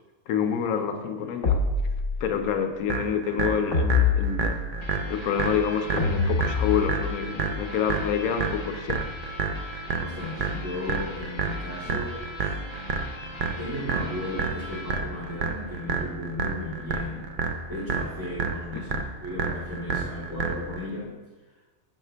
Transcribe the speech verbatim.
tengo muy buena relación con ella, pero claro, tío, yo tengo el, el, el, el problema, digamos, que tengo pocos abuelos, ¿no? me, me, quedan, me quedan pocos ya. Yo, en mi caso, tenía un abuelo que se llama Manuel, que me dio muy bien. De hecho, hace unos meses fui de vacaciones a Ecuador con ella